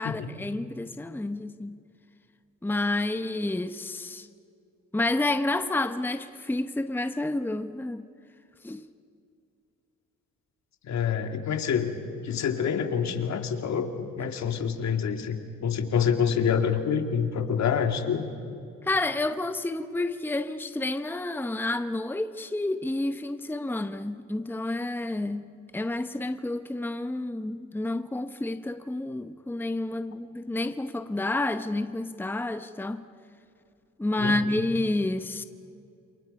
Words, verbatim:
Cara, é impressionante, assim. Mas. Mas é engraçado, né? Tipo, fixa que mais faz gol. É, e como é que você, que você treina continuar, que você falou? Como é que são os seus treinos aí? Você consegue, consegue conciliar tranquilo com faculdade, tudo? Cara, eu consigo porque a gente treina à noite e fim de semana. Então é, é mais tranquilo que não, não conflita com, com nenhuma, nem com faculdade, nem com estágio e tal. Uhum. Mas